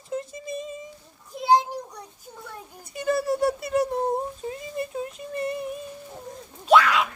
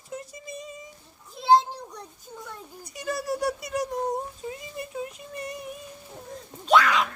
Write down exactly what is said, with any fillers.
조심해. 티라노가 좋아해. 티라노다 티라노. 조심해 조심해. 야!